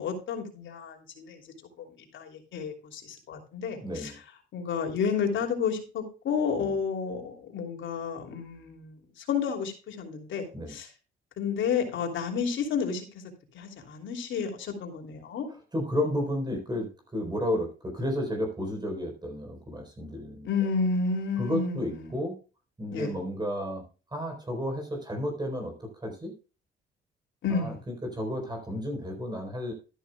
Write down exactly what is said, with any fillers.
어떤 분야인지는 이제 조금 이따 얘기해 볼 수 있을 것 같은데 네. 뭔가 유행을 따르고 싶었고 어 뭔가 음 선도하고 싶으셨는데 네. 근데 어 남의 시선을 의식해서 그렇게 하지 않으셨던 거네요. 좀 그런 부분도 있고 그 뭐라 그럴까 그래서 제가 보수적이었다고 말씀드리는 게 그것도 음. 있고 인제 예. 뭔가 '아 저거 해서 잘못되면 어떡하지? 아 음. 그러니까 저거 다 검증되고 난 할